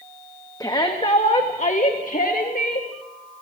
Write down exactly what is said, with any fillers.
ten dollars? Are you kidding me?